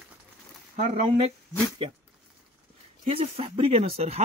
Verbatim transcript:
हा round neck with cap. हे जे फॅब्रिक आहे ना सर, हा